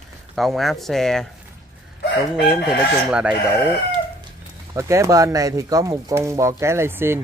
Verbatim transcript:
Không áp xe, đúng yếm thì nói chung là đầy đủ. Ở kế bên này thì có một con bò cái lai xin.